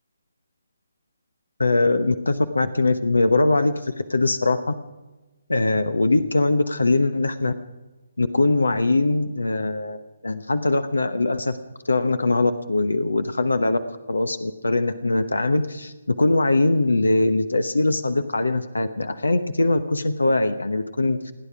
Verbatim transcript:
آه، متفق معاك مية في المية. برافو عليك في الحتة دي الصراحة. آه، ودي كمان بتخلينا إن إحنا نكون واعيين. آه، يعني حتى لو إحنا للأسف اختيارنا كان غلط و- ودخلنا العلاقة خلاص ومضطرين إن إحنا نتعامل، نكون واعيين ل- لتأثير الصديق علينا في حياتنا. أحيانا كتير ما بتكونش أنت واعي، يعني بتكون